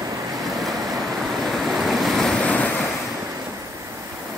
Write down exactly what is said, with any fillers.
(no speech)